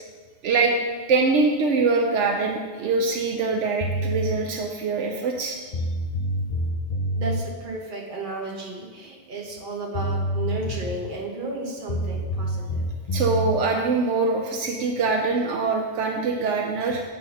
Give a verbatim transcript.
Like tending to your garden, you see the direct results of your efforts. That's a perfect analogy. It's all about nurturing and growing something positive. So, are you more of a city garden or country gardener?